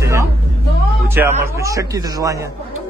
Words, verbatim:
У тебя, может быть, еще какие-то желания?